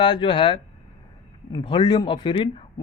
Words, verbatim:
जो है volume of urine